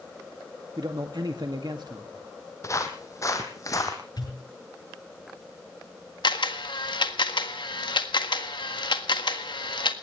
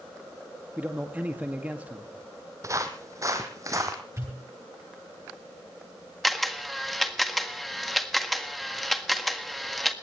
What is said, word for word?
We don't know anything against him.